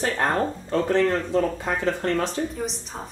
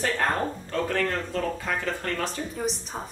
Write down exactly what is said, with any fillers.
Say ow? Opening a little packet of honey mustard? It was tough.